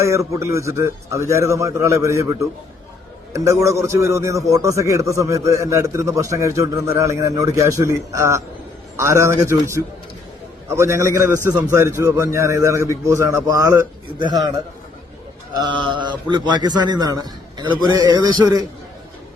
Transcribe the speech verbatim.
എയർപോർട്ടിൽ വെച്ചിട്ട് അവിചാരിതമായിട്ട് ഒരാളെ പരിചയപ്പെട്ടു. എന്റെ കൂടെ കുറച്ച് പേര് വന്നിരുന്ന് ഫോട്ടോസൊക്കെ എടുത്ത സമയത്ത് എന്റെ അടുത്തിരുന്ന് ഭക്ഷണം കഴിച്ചുകൊണ്ടിരുന്ന ഒരാൾ ഇങ്ങനെ എന്നോട് കാഷ്വലി ആരാന്നൊക്കെ ചോദിച്ചു. അപ്പൊ ഞങ്ങളിങ്ങനെ വെസ്റ്റ് സംസാരിച്ചു. അപ്പൊ ഞാൻ ഇതാണ് ബിഗ് ബോസ് ആണ്. അപ്പൊ ആള് ഇദ്ദേഹമാണ്, പുള്ളി പാകിസ്ഥാനിൽ നിന്നാണ്. ഞങ്ങളിപ്പോ ഒരു ഏകദേശം ഒരു